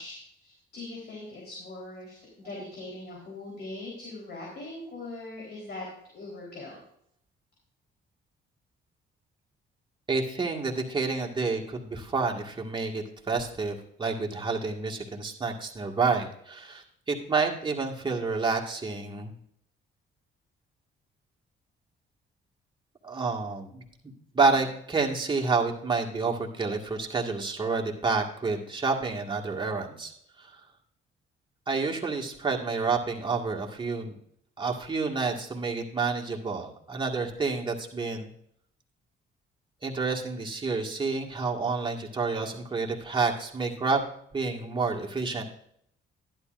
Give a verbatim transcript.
Do you think it's worth dedicating a whole day to rapping, or is that overkill? I think dedicating a day could be fun if you make it festive, like with holiday music and snacks nearby. It might even feel relaxing, um, but I can see how it might be overkill if your schedule is already packed with shopping and other errands. I usually spread my wrapping over a few a few nights to make it manageable. Another thing that's been interesting this year is seeing how online tutorials and creative hacks make wrapping more efficient.